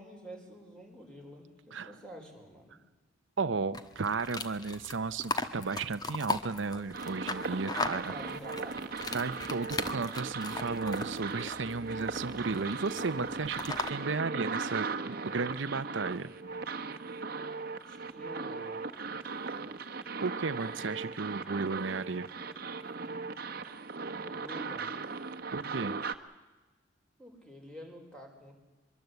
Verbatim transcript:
Como se tivesse um gorila. O que você acha, mano? Oh, cara, mano, esse é um assunto que tá bastante em alta, né, hoje em dia, cara. Tá em todo canto, assim, falando sobre cem homens versus um gorila. E você, mano, você acha que quem ganharia nessa grande batalha? Por que, mano, você acha que o gorila ganharia? Por quê? Porque ele ia lutar com